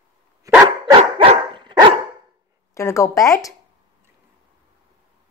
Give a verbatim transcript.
Do you want to go bed?